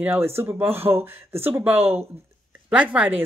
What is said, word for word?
You know, it's Super Bowl. The Super Bowl, Black Friday is